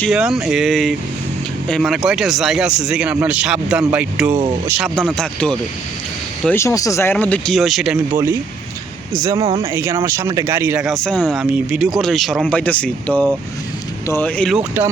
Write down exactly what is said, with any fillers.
এই মানে কয়েকটা জায়গা আছে যেখানে আপনার সাবধান বা একটু সাবধানে থাকতে হবে। তো এই সমস্ত জায়গার মধ্যে কী হয় সেটা আমি বলি। যেমন এইখানে আমার সামনে একটা গাড়ি রাখা আছে, আমি ভিডিও করতে শরম পাইতেছি। তো তো এই লোকটা